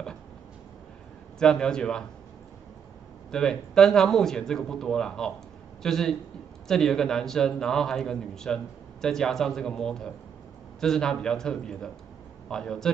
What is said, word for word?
这样了解吧？对不对？但是他目前这个不多啦，哦，就是这里有个男生，然后还有一个女生，再加上这个模特，这是他比较特别的啊，有这。